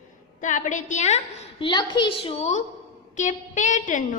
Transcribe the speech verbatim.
તો આપણે ત્યાં લખીશું કે પેટનો